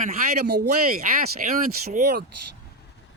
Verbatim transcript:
and hide him away. Ask Aaron Swartz.